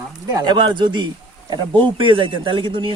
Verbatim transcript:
এবার যদি একটা বউ পেয়ে যাইতেন তাহলে কিন্তু নিয়ে